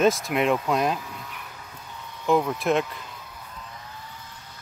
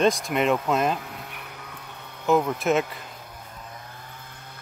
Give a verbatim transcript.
This tomato plant overtook